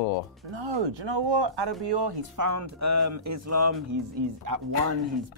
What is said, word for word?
No, do you know what? Adebayor, he's found um, Islam. He's he's at one. He's